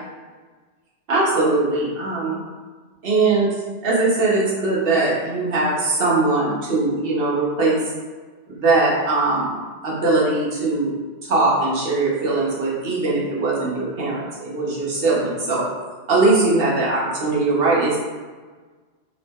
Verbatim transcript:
Absolutely. Um, and as I said, it's good that you have someone to, you know, replace that um, ability to talk and share your feelings with, even if it wasn't your parents, it was your siblings. So at least you had that opportunity. You're right. It's